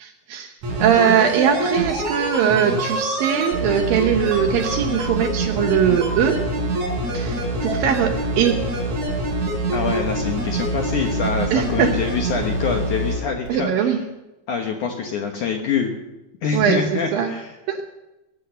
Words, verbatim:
Euh, et après, est-ce que euh, tu sais euh, quel, est le, quel signe il faut mettre sur le E pour faire et? Ah ouais, là c'est une question facile, ça, ça j'ai vu ça à l'école, j'ai vu ça à l'école. Ben oui. Ah, je pense que c'est l'accent aigu. Ouais, c'est ça.